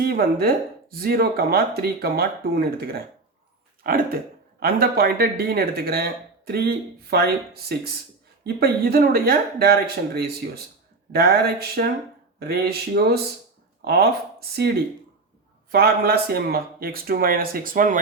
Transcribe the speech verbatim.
வந்து zero comma three comma டூன்னு எடுத்துக்கிறேன். அடுத்து அந்த பாயிண்ட்டை டின்னு எடுத்துக்கிறேன். Three five six. இப்போ இதனுடைய direction ratios direction ratios of CD formula சேம்மா. X two minus X one